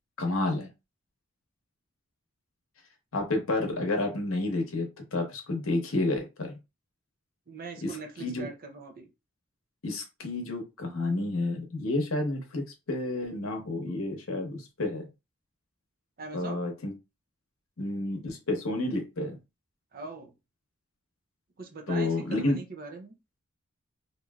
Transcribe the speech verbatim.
कमाल है। आप एक बार अगर आपने नहीं देखी है तो, तो आप इसको देखिएगा एक बार। मैं इसको इसकी नेटफ्लिक्स पे जो ऐड कर रहा हूँ अभी। इसकी जो कहानी है, ये शायद नेटफ्लिक्स पे ना हो, ये शायद उस पे है, अमेज़न? आई थिंक इस पे सोनी लिव पे है। ओह! कुछ बताएँ इसकी तो लेकिन कहानी के बारे में?